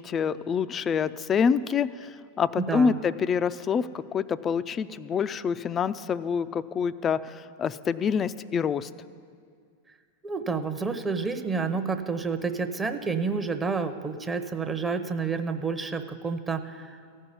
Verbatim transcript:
те лучшие оценки, а потом Да. это переросло в какой-то получить большую финансовую какую-то, а, стабильность и рост. Ну да, во взрослой жизни оно как-то уже вот эти оценки, они уже, да, получается, выражаются, наверно, больше в каком-то